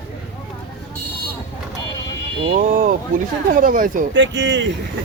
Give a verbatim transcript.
ও পুলিশের ক্ষমতা পাইছো?